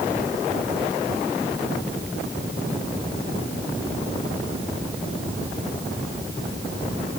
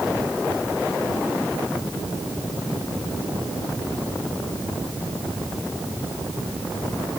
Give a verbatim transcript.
(no speech)